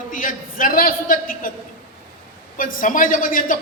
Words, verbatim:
जरा सुद्धा टिकत नाही. पण समाजामध्ये यांचा